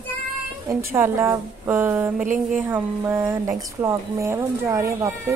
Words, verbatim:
इंशाल्लाह मिलेंगे हम नेक्स्ट व्लॉग में। अब हम जा रहे हैं वापस।